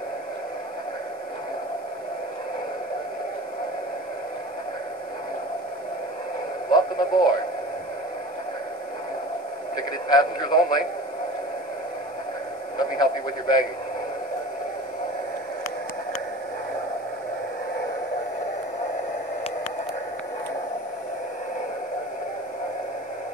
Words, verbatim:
Welcome aboard. Ticketed passengers only. Let me help you with your baggage.